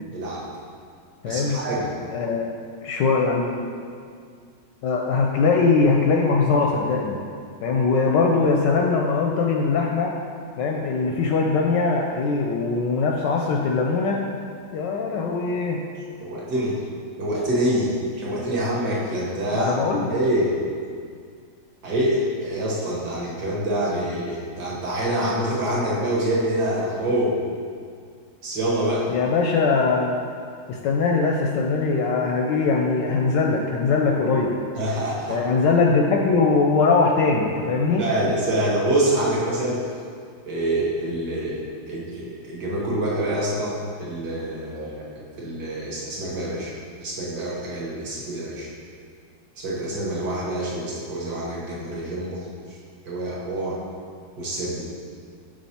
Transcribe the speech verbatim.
العقل. بس فاهم. حاجه. آه شويه يعني. آه هتلاقي هتلاقي مجزره صدقني. فاهم. وبرضه يا سلام لو نقول طاجن اللحمه، فاهم، اللي فيه شويه باميه ايه ونفس عصره الليمونه. يا لهوي. شوقتني شوقتني شوقتني يا عم، انت انا بقول لك. ايه حقيقي يا اسطى، انت عن الكلام ده يعني، انت انت عيني عم تاكل عنك بقى وجايب لي هنا اوه. بس يلا بقى. يا باشا استناني بس استناني، هجي يعني هنزل لك هنزل لك قريب. هنزل لك بالاكل و- واروح تاني، انت فاهمني. لا لا سهل، بص عندك مثلا إيه، ال- الج- الجمال كله بقى بقى يا اسطى، ال- في الاسماك بقى يا باشا، الاسماك بقى والحاجه السي فود يا باشا. الاسماك الاسماك الواحد بقى عشان الاستاكوزا، وعندك الجمبري جمبو اللي هو حوار، والسردين.